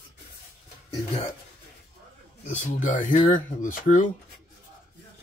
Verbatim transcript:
You've got this little guy here, the screw.